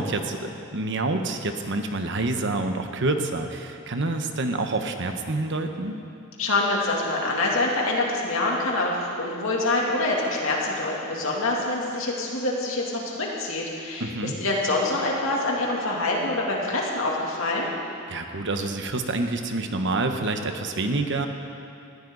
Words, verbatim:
jetzt miaut, jetzt manchmal leiser und auch kürzer. Kann das denn auch auf Schmerzen hindeuten? Schauen wir uns das mal an. Also ein verändertes Miauen kann auf Unwohlsein oder jetzt auch Schmerzen deuten, besonders wenn es sich jetzt zusätzlich jetzt noch zurückzieht. Ist dir Mhm. denn sonst noch etwas an ihrem Verhalten oder beim Fressen aufgefallen? Ja gut, also sie frisst eigentlich ziemlich normal, vielleicht etwas weniger,